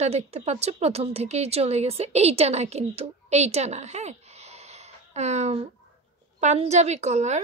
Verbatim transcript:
দাগটা দেখতে পাচ্ছ প্রথম থেকেই চলে গেছে, এইটা না কিন্তু, এইটা না, হ্যাঁ। পাঞ্জাবি কলার